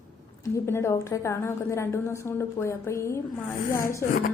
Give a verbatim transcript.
എനിക്ക് പിന്നെ ഡോക്ടറെ കാണാൻ നോക്കുന്ന രണ്ട് മൂന്ന് ദിവസം കൊണ്ട് പോയി. അപ്പോൾ ഈ ഈ ആഴ്ച